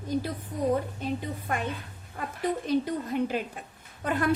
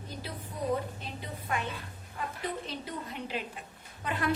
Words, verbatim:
into four into five up two into hundred तक, और हम